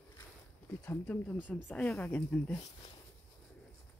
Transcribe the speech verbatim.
점점 점점 쌓여가겠는데.